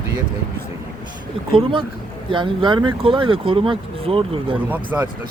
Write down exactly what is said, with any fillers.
Diyet en yükseğiymiş. E, korumak yani vermek kolay da korumak zordur derler. Korumak zaten